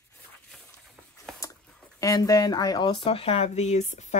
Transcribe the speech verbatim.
And then I also have these